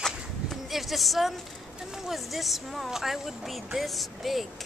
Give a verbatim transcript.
If the sun was this small, I would be this big.